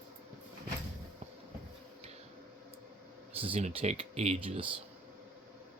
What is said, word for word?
This is going to take ages.